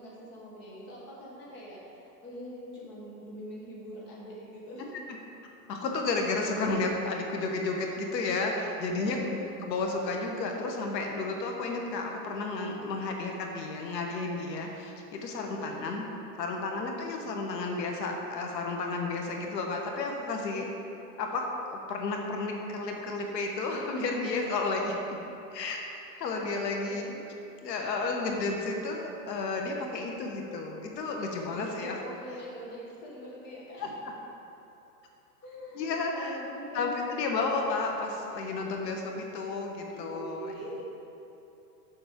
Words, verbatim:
Nggak sih sama punya gitu, apa karena kayak, "Oh ya ini cuman demi menghibur adek," gitu? Aku tuh gara-gara suka ngeliat adikku joget-joget gitu ya, jadinya kebawa suka juga. Terus sampai dulu tuh aku inget Kak, aku pernah nge menghadiahkan dia ngehadiahin dia, itu sarung tangan, sarung tangannya tuh yang sarung tangan biasa, eee, sarung tangan biasa gitu loh Kak, tapi aku kasih, apa, pernak-pernik kelip-kelipnya itu biar dia kalau lagi kalau dia lagi ya heeh, ngedance itu, eee, dia pakai itu gitu. Itu lucu banget sih aku Cosplay Michael Jackson berarti ya, Kak? Iya, tapi Aduh. itu dia bawa Kak, pas lagi nonton bioskop itu, gitu.